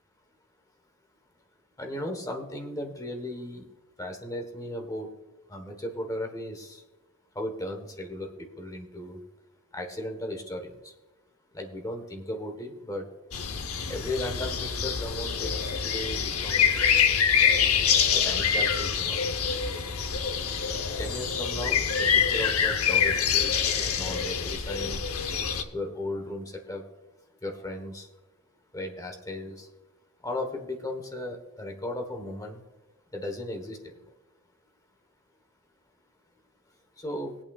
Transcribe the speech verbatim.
And you know, something that really fascinates me about amateur photography is how it turns regular people into accidental historians. Like, we don't think about it, but every random picture someone takes today becomes a time capsule tomorrow. ten years from now, the picture of your crowded street, a small bakery sign, your old room setup, your friends, great hairstyles, all of it becomes a, a record of a moment that doesn't exist anymore. So